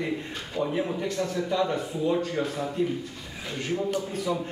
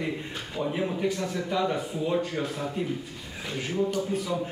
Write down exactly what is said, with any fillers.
O njemu tek sam se tada suočio sa tim životopisom.